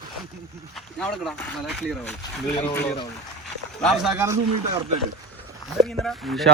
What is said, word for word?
ഞാൻ അവിടെ കിടാം, നല്ല ക്ലിയർ ആവും. ക്ലിയർ ആവും.